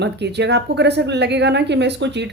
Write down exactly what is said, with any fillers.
मत कीजिएगा। आपको अगर ऐसा लगेगा ना कि मैं इसको चीट